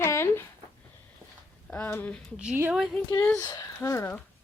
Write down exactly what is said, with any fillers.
ten. Um, Geo, I think it is. I don't know.